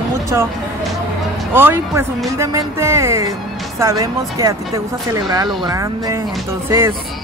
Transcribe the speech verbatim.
Mucho. Hoy pues humildemente sabemos que a ti te gusta celebrar a lo grande, entonces